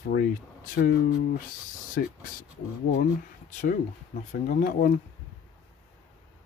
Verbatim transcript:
three two six one two. Nothing on that one.